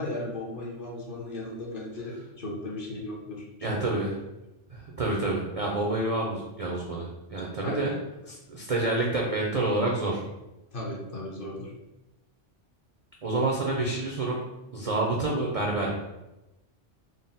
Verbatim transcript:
Yani bomba imha uzmanının yanında bence çok da bir şey yoktur. Yani tabii. Tabii tabii. Yani babayı var ya uzmanı. Yani tabii de Aynen. s- stajyerlikten mentor olarak zor. Tabii tabii zordur. O zaman sana beşinci sorum. Zabıta mı berber mi?